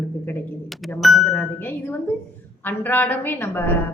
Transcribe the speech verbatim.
கிடைக்குது. இதை மறந்துடாதீங்க. இது வந்து அன்றாடமே நம்ம